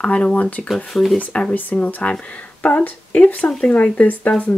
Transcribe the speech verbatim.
I don't want to go through this every single time. But if something like this doesn't